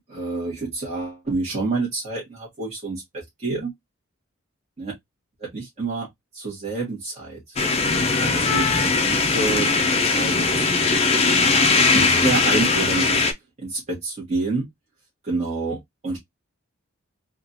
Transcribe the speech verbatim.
Äh, ich würde sagen, dass ich schon meine Zeiten habe, wo ich so ins Bett gehe, ne? Halt nicht immer zur selben Zeit. Es gibt bestimmte Zeiten, die ich mir einplane, ins Bett zu gehen. Genau. Und